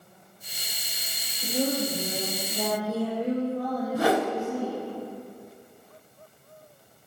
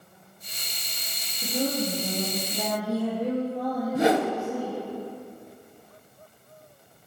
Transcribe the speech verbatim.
That he had really fallen into sleep.